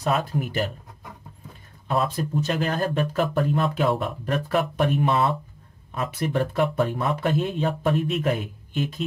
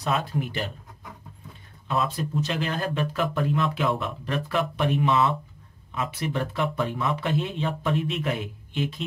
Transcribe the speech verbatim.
सात मीटर। अब आपसे पूछा गया है वृत्त का परिमाप क्या होगा। वृत्त का परिमाप, आपसे वृत्त का परिमाप कहे या परिधि कहे एक ही